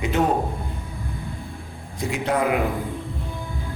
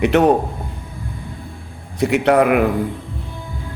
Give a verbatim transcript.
Ito, sekitar